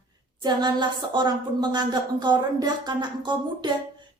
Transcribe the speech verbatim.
Janganlah seorang pun menganggap engkau rendah karena engkau muda,